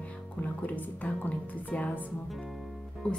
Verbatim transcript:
con la curiosità, con entusiasmo, o